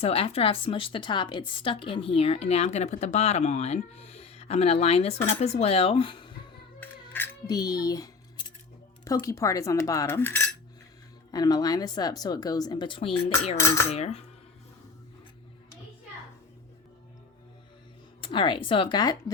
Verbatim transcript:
So after I've smushed the top, it's stuck in here, and now I'm going to put the bottom on. I'm going to line this one up as well. The pokey part is on the bottom, and I'm going to line this up so it goes in between the arrows there. All right, so I've got